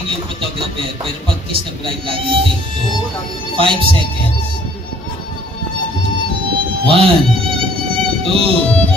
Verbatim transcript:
yung photographer, pero pag kiss na bride, lagi yung take two. Five seconds. One, two,